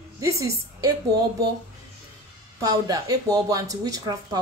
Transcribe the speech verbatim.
This is Ekpo Obo powder, Ekpo Obo anti-witchcraft powder.